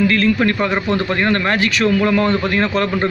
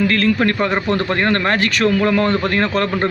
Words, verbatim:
வண்டி லிங்க் பண்ணி பார்க்குறப்போ வந்து பார்த்தீங்கன்னா அந்த மேஜிக் ஷோ மூலமாக வந்து பார்த்தீங்கன்னா கொலை பண்ணுற